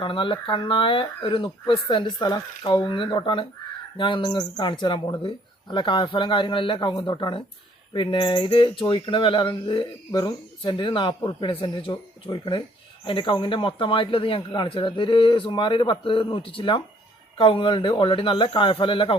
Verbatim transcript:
തോട്ടാണ്. നല്ല കണ്ണായ ഒരു മുപ്പത് സെൻറ്റ് സ്ഥലം കവുങ്ങ് തോട്ടാണ് ഞാൻ നിങ്ങൾക്ക് കാണിച്ചു തരാൻ പോണത്. നല്ല കായഫലം കാര്യങ്ങളെല്ലാം കവുങ്ങ് തോട്ടാണ്. പിന്നെ ഇത് ചോദിക്കുന്ന വില പറയുന്നത് വെറും സെൻറ്റിന് നാൽപ്പത് റുപ്യാണ് സെൻറ്റിന് ചോ ചോദിക്കണത്. അതിൻ്റെ കവുങ്ങിൻ്റെ മൊത്തമായിട്ടുള്ളത് ഞങ്ങൾക്ക് കാണിച്ചു തരാം. ഇതൊരു സുമാർ ഒരു പത്ത് നൂറ്റി ചില്ലാം കവുങ്ങുകളുണ്ട്. ഓൾറെഡി നല്ല കായഫലം എല്ലാം